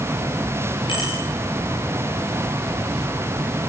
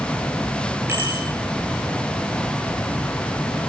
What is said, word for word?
(no speech)